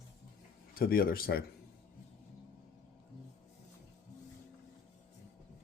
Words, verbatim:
to the other side.